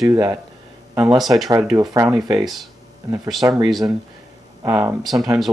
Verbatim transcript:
do that unless I try to do a frowny face, and then for some reason um, sometimes